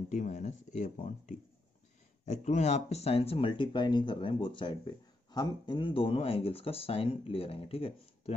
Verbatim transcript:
T minus ए upon T. Actually में यहाँ पे साइन से मल्टीप्लाई नहीं कर रहे हैं बोथ साइड पे, हम इन दोनों एंगल्स का साइन ले रहे हैं, ठीक है। तो